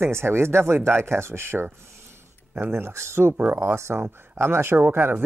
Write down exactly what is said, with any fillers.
thing is heavy. It's definitely die cast for sure. And then looks super awesome. I'm not sure what kind of